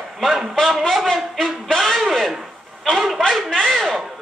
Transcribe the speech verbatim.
My, my mother is dying on right now.